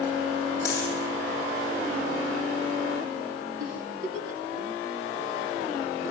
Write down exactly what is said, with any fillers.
(no speech)